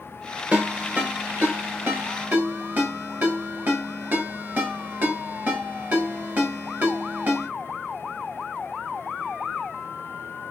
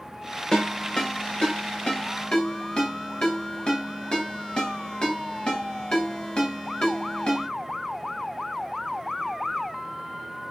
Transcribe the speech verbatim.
(no speech)